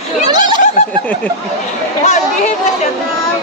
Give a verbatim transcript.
Bihin na siya.